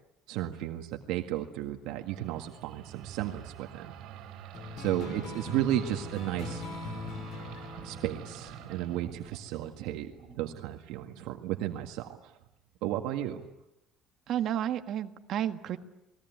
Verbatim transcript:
certain feelings that they go through that you can also find some semblance within. So it's, it's really just a nice space and a way to facilitate those kind of feelings from within myself. But what about you? Oh, no, I, I, I agree.